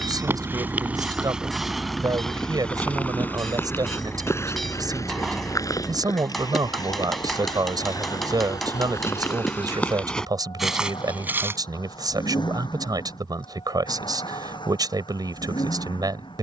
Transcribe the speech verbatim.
seems to be at least double, though here the phenomenon are less definite and seated. It is somewhat remarkable that, so far as I have observed, none of these authors refer to the possibility of any heightening of the sexual appetite at the monthly crisis, which they believe to exist in men.